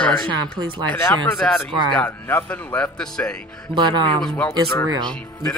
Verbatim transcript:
So, Sean, please like, and share, and subscribe. That, he's got nothing left to say. But um, it's real.